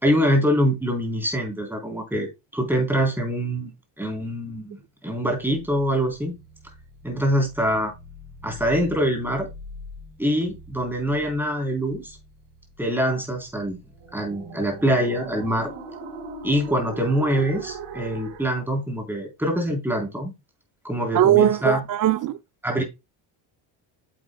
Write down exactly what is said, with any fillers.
hay un evento lum- luminiscente, o sea, como que tú te entras en un, en un, en un barquito o algo así, entras hasta, hasta dentro del mar y donde no haya nada de luz, te lanzas al, al- a la playa, al mar, y cuando te mueves, el plancton, como que, creo que es el plancton, como que comienza Ah, a brillar.